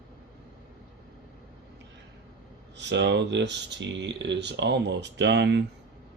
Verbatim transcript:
So this tea is almost done.